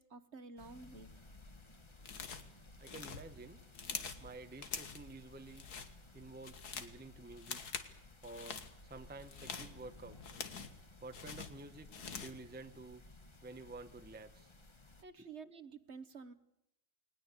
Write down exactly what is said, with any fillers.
after a long week. I can imagine my de-stressing usually involves listening to music or sometimes a good workout. What kind of music do you listen to when you want to relax? It really depends on.